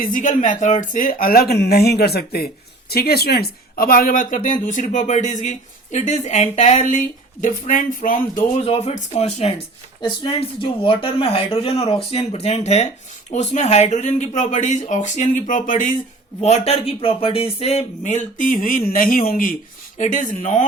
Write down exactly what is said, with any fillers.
Physical method से अलग नहीं कर सकते। ठीक है स्टूडेंट्स, अब आगे बात करते हैं दूसरी प्रॉपर्टीज की। It is entirely different from those of its constants. Students, जो वाटर में हाइड्रोजन और ऑक्सीजन प्रेजेंट है उसमें हाइड्रोजन की प्रॉपर्टीज, ऑक्सीजन की प्रॉपर्टीज वाटर की प्रॉपर्टीज से मिलती हुई नहीं होंगी। It is not